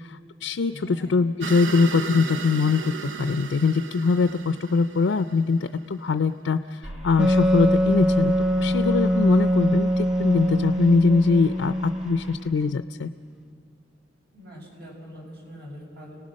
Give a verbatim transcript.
তো সেই ছোট, ছোট বিজয়গুলোর কথা কিন্তু আপনি মনে করতে পারেন। দেখেন যে কিভাবে এত কষ্ট করার পরেও আপনি কিন্তু এত ভালো একটা আ সফলতা এনেছেন। তো সেগুলো যখন মনে করবেন দেখবেন কিন্তু যে আপনার নিজে, নিজেই আ আত্মবিশ্বাসটা বেড়ে যাচ্ছে। না আসলে আপনার কথা শুনে না বেশ ভালো